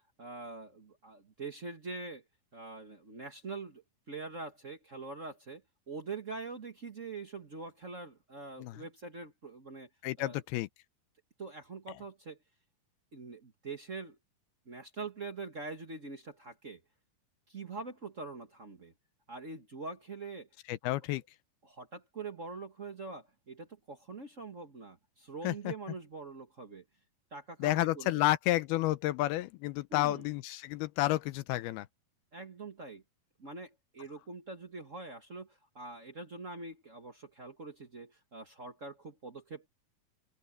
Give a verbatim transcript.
আ আ দেশের যে আ ন্যাশনাল প্লেয়াররা আছে, খেলোয়াড়রা আছে, ওদের গায়েও দেখি যে এইসব জুয়া খেলার আ না। ওয়েবসাইটের প্র মানে আ এইটা তো ঠিক। তো এখন কথা হচ্ছে ইন দেশের ন্যাশনাল প্লেয়ারদের গায়ে যদি এই জিনিসটা থাকে, কিভাবে প্রতারণা থামবে? আর এই জুয়া খেলে আ সেটাও ঠিক। হঠাৎ করে বড়লোক হয়ে যাওয়া, এটা তো কখনোই সম্ভব না। শ্রম দিয়ে মানুষ বড়লোক হবে। টাকা দেখা কামাই যাচ্ছে করবে। লাখে এক জন হতে পারে। কিন্তু তাও হুম। দিন শেষে কিন্তু তারও কিছু থাকে না। একদম তাই। মানে এরকমটা যদি হয় আসলেও আ এটার জন্য আমি অবশ্য খেয়াল করেছি যে আ সরকার খুব পদক্ষেপ